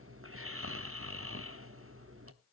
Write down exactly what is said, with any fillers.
(no speech)